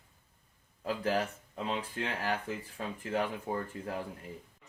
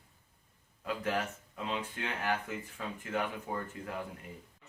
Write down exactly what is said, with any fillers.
of death among student athletes from two thousand four to two thousand eight.